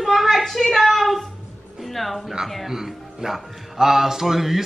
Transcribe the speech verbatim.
Want hot Cheetos? No, we nah, can't. Mm, nah. Uh, Stories of You